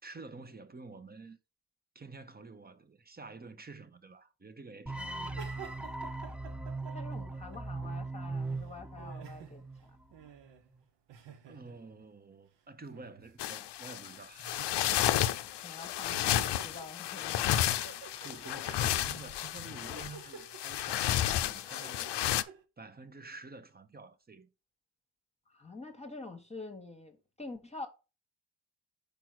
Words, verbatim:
吃的东西也不用我们天天考虑我下一顿吃什么，对吧？我觉得这个也挺看你们含不含 WiFi 啊？就是 WiFi 额外给一下。嗯，啊，这个我也不我也不知道。你要上去知道是吧？百分之十的船票的费用。啊，那他这种是你订票。